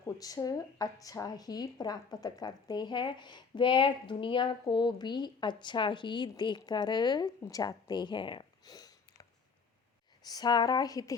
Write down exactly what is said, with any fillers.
कुछ अच्छा ही प्राप्त करते हैं, वे दुनिया को भी अच्छा ही देकर जाते हैं। सारा हित